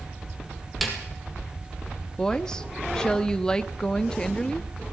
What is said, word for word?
Boys, shall you like going to Enderley?